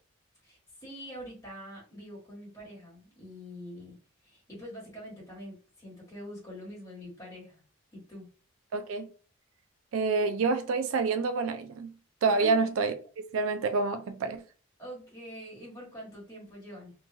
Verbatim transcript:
Sí, ahorita vivo con mi pareja y, y pues básicamente también siento que busco lo mismo en mi pareja. ¿Y tú? Ok. Eh, yo estoy saliendo con alguien. Todavía no estoy oficialmente como en pareja. Ok, ¿y por cuánto tiempo llevan?